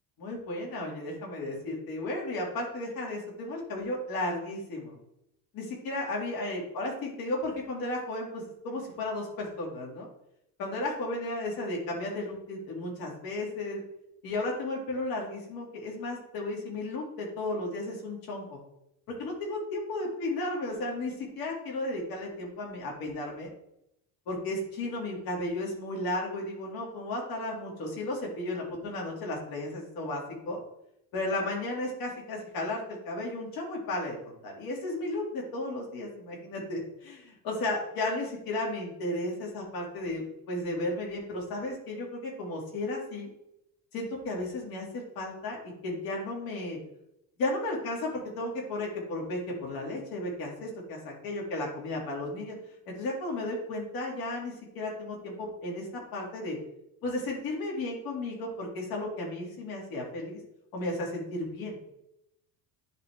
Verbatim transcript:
Muy buena, oye, déjame decirte. Bueno, y aparte deja de eso, tengo el cabello larguísimo. Ni siquiera había, eh, ahora sí te digo porque cuando era joven, pues como si fuera dos personas, ¿no? Cuando era joven era esa de cambiar de look de- muchas veces y ahora tengo el pelo larguísimo, que es más, te voy a decir, mi look de todos los días es un chongo, porque no tengo tiempo de peinarme, o sea, ni siquiera quiero dedicarle tiempo a, mi- a peinarme, porque es chino, mi cabello es muy largo y digo: "No, como va a tardar mucho". Sí lo cepillo en la punta de la noche, las trenzas, eso básico, pero en la mañana es casi, casi jalarte el cabello, un chongo y párale de contar. Y ese es mi look de todos los días, imagínate. O sea, ya ni siquiera me interesa esa parte de, pues, de verme bien, pero, ¿sabes qué? Yo creo que como si era así, siento que a veces me hace falta y que ya no me ya no me alcanza porque tengo que correr, que por ve que por la leche, ve que hace esto, que hace aquello, que la comida para los niños. Entonces, ya cuando me doy cuenta, ya ni siquiera tengo tiempo en esta parte de, pues, de sentirme bien conmigo, porque es algo que a mí sí me hacía feliz o me hacía sentir bien.